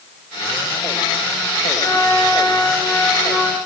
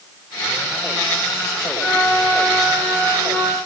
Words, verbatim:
(no speech)